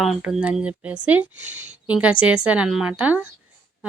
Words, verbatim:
ఉంటుందని చెప్పేసి ఇంకా చేశానన్నమాట.